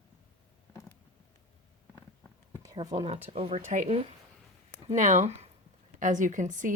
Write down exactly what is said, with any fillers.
Careful not to over tighten. Now, as you can see,